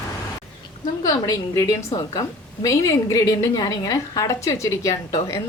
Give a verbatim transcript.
നമുക്ക് നമ്മുടെ ഇൻഗ്രീഡിയൻസ് നോക്കാം. മെയിൻ ഇൻഗ്രീഡിയൻറ്റ് ഞാനിങ്ങനെ അടച്ചു വെച്ചിരിക്കുകയാണ് കേട്ടോ.